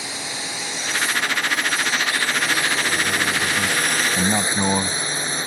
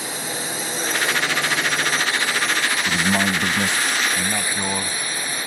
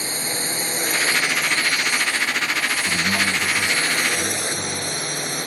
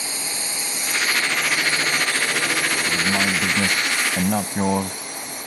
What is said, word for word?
It is my business and not yours.